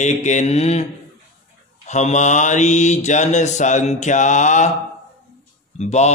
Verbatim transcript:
लेकिन हमारी जनसंख्या